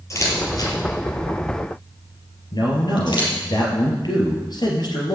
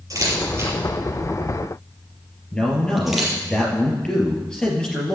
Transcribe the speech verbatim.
"No, no, that won't do," said Mister